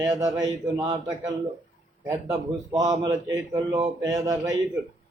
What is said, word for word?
పేద రైతు నాటకంలో పెద్ద భూస్వాముల చేతుల్లో పేద రైతు